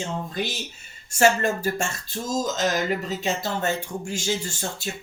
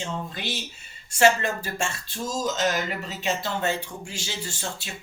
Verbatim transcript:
en vrille, ça bloque de partout, euh, le bricaton va être obligé de sortir